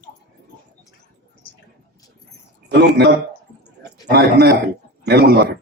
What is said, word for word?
நிலம் நிலம் நிலம் உள்ளார்கள்.